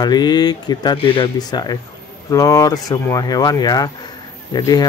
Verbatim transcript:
kali kita tidak bisa explore semua hewan ya. Jadi